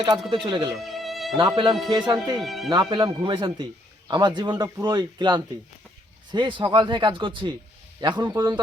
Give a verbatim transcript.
কাজ করতে চলে গেল, না পেলাম খেয়ে শান্তি, না পেলাম ঘুমে শান্তি, আমার জীবনটা পুরোই ক্লান্তি। সেই সকাল থেকে কাজ করছি, এখন পর্যন্ত